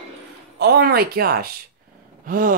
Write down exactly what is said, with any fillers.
Oh my gosh.